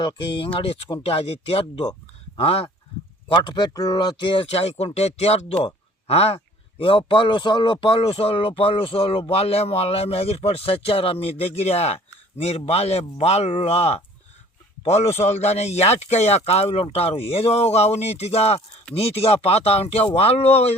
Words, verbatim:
వాళ్ళకి ఇంగడించుకుంటే అది తీరదు, కొట్టపెట్టుల్లో చేయకుంటే తీరదు. ఏ పలుసోళ్ళు పలుసోళ్ళు పలుసోళ్ళు బాలేమో వాళ్ళేమో ఎగిరిపడి చచ్చారా మీ దగ్గర, మీరు బాలే బాల్లో పలుసోళ్ళు దాన్ని యాటికయ్యా కావిలు ఉంటారు. ఏదో ఒక అవినీతిగా నీతిగా పోతా ఉంటే వాళ్ళు